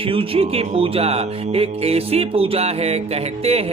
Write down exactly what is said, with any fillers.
शिव जी की पूजा एक ऐसी पूजा है, कहते हैं